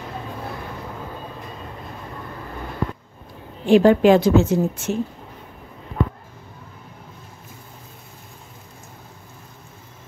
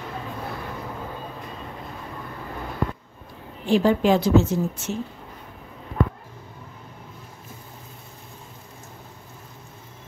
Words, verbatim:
এবার পেঁয়াজও ভেজে নিচ্ছি।